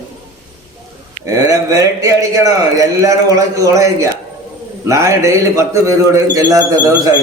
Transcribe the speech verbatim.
ഇവനെ വിരട്ടി അടിക്കണം. എല്ലാവരും ഉളച്ച് ഉളയിക്കുക. നാളെ ഡെയിലി പത്ത് പേരോട് ചെല്ലാത്ത ദിവസം